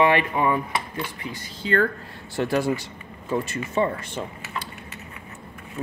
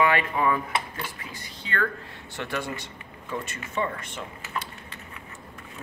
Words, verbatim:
ride on this piece here so it doesn't go too far. So